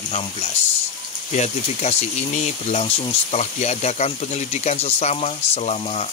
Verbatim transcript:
enam belas. Beatifikasi ini berlangsung setelah diadakan penyelidikan sesama selama